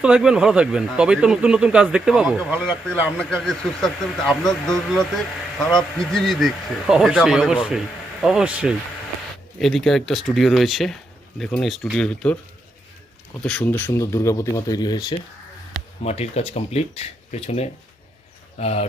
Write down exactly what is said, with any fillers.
থাকবেন, ভালো থাকবেন, তবেই তো নতুন নতুন কাজ দেখতে পাবো। ভালো রাখতে গেলে আপনাকে আগে সুস্থ থাকতে হবে। আপনার দৌলতে সারা পৃথিবী দেখছে। অবশ্যই অবশ্যই অবশ্যই। এদিকে একটা স্টুডিও রয়েছে, দেখুন এই স্টুডিওর ভিতর কত সুন্দর সুন্দর দুর্গা প্রতিমা তৈরি হয়েছে। মাটির কাজ কমপ্লিট, পেছনে